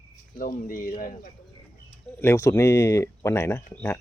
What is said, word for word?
ร่มดีด้วยเร็วสุดนี่วันไหนนะนะ